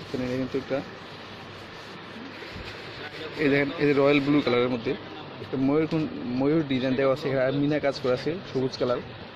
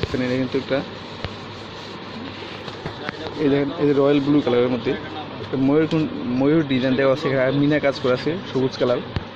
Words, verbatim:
এখানে কিন্তু একটা এই দেখেন এই যে রয়্যাল ব্লু কালারের মধ্যে একটা ময়ূর ময়ূর ডিজাইন দেওয়া আছে, এখানে মিনা কাজ করা আছে সবুজ কালার।